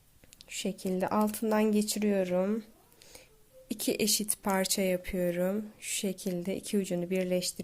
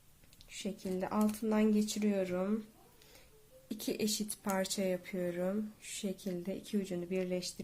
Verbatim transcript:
Şu şekilde altından geçiriyorum. İki eşit parça yapıyorum. Şu şekilde iki ucunu birleştiriyorum.